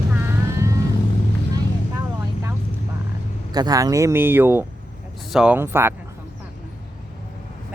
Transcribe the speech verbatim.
คะให้เก้าร้อยเก้าสิบบาทกระถางนี้มีอยู่สองฝัก